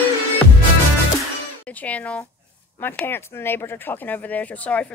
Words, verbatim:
The channel. My parents and the neighbors are talking over there, so sorry for